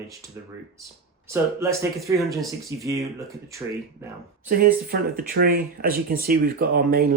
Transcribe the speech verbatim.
to the roots. So let's take a three hundred sixty view look at the tree now. So here's the front of the tree. As you can see, we've got our main